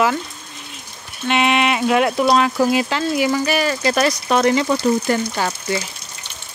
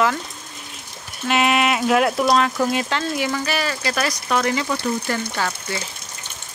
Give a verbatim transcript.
Nek galek Tulungagung ngetan nggih mengke ketoke storine padha udan kabeh.